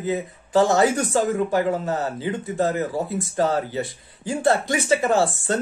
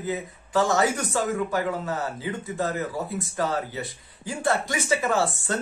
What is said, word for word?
ತಲಾ ಐದು ಸಾವಿರ ರೂಪಾಯಿಗಳನ್ನ ನೀಡುತ್ತಿದ್ದಾರೆ ರಾಕಿಂಗ್ ಸ್ಟಾರ್ ಯಶ್. ಇಂಥ ಕ್ಲಿಷ್ಟಕರ